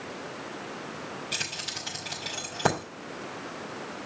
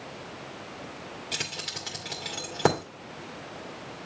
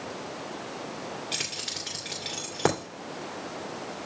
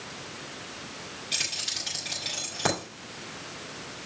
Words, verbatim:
(no speech)